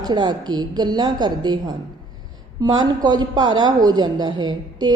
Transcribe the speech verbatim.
ਚੜਾ ਕੇ ਗੱਲਾਂ ਕਰਦੇ ਹਨ। ਮਨ ਕੁਝ ਭਾਰਾ ਹੋ ਜਾਂਦਾ ਹੈ ਤੇ